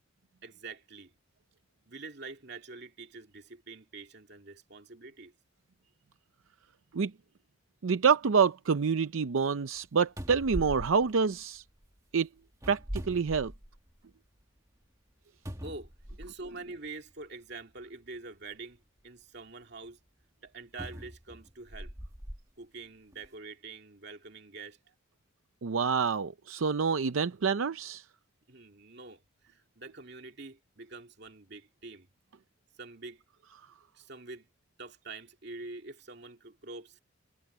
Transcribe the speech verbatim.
Exactly. Village life naturally teaches discipline, patience, and responsibilities. We we talked about community bonds, but tell me more. How does it practically help? Oh, in so many ways. For example, if there is a wedding in someone's house, the entire village comes to help. Cooking, decorating, welcoming guests. Wow. So no event planners? No, the community becomes one big team. Some big, some with tough times. I- If someone c- crops